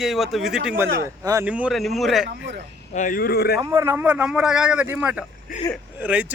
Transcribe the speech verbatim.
ಇವತ್ತು ವಿಸಿಟಿಂಗ್ ಬಂದಿವೆ. ಹಾ, ನಿಮ್ಮೂರೇ ನಿಮ್ಮೂರೇ ಇವ್ರ ಊರೇ ನಮ್ಮೂರು ನಮ್ಮೂರು ನಮ್ಮೂರಾಗ ಆಗದ ಡಿಮಾರ್ಟ್ ರಾಯಚೂರು